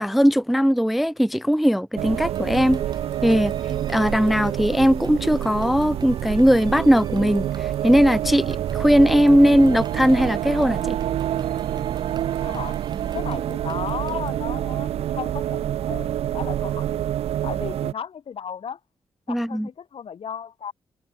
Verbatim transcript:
cả hơn chục năm rồi ấy, thì chị cũng hiểu cái tính cách của em. Thì, ờ, đằng nào thì em cũng chưa có cái người partner của mình. Thế nên là chị khuyên em nên độc thân hay là kết hôn hả chị? Hả? Cái này thì nó nó nó không có thể trả lời câu hỏi, tại vì chị nói ngay từ đầu đó, độc thân Vâng. hay kết hôn là do cái